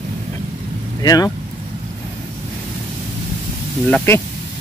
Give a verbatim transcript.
Ayan o. Laki.